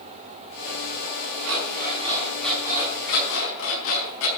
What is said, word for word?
(no speech)